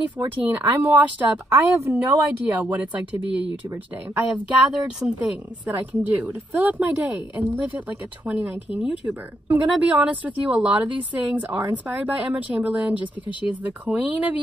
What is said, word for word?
fourteen, I'm washed up. I have no idea what it's like to be a YouTuber today. I have gathered some things that I can do to fill up my day and live it like a twenty nineteen YouTuber. I'm gonna be honest with you, a lot of these things are inspired by Emma Chamberlain just because she is the queen of